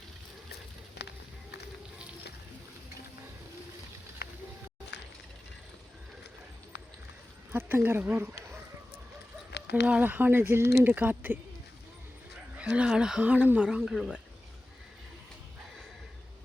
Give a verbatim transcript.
ஆத்தங்கரை போகிறோம். எவ்வளோ அழகான ஜில்லுண்டு காற்று, எவ்வளோ அழகான மரங்கள்.